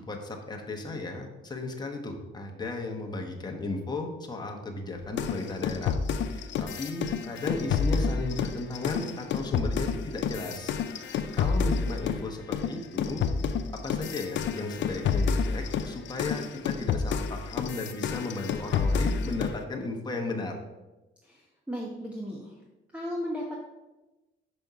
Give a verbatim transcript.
WhatsApp R T saya sering sekali tuh ada yang membagikan info soal kebijakan pemerintah daerah, tapi kadang isinya saling bertentangan atau sumbernya tidak jelas. Kalau menerima info seperti itu, apa saja ya yang sebaiknya dicek supaya kita tidak salah paham dan bisa membantu orang lain mendapatkan info yang benar? Baik, begini. Kalau mendapat